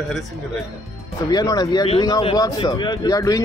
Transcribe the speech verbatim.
Harassing me right now. So we are not. We are doing our work, sir. We are doing